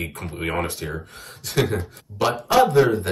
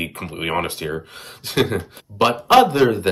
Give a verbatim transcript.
completely honest here. But other than